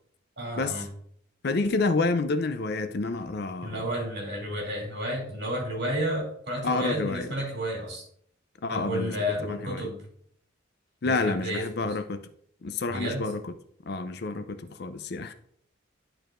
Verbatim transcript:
بس. آه. فدي كده هواية من ضمن الهوايات ان انا اللي هو اقرا. ال- الرواية هواية، اللي هو الرواية، قراءة اقرا الروايات بالنسبة رواية. لك هواية أصلا. اه، طب بالنسبة لي وال... طبعا هواية. والكتب لا لا، بتحب مش إيه؟ بحب اقرا كتب. الصراحة مش بجد؟ بقرا كتب، اه مش بقرا كتب خالص يعني.